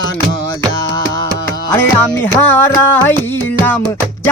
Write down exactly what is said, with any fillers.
আরে আমি হারাইলাম